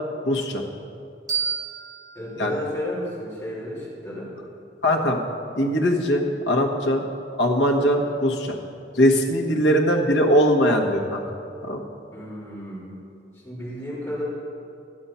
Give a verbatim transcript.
Rusça. E, bir daha Yani söyler misin şeyleri, şıkları? kankam İngilizce, Arapça, Almanca, Rusça. Resmi dillerinden biri olmayan diyor kanka. Tamam mı? Hmm. Şimdi bildiğim kadar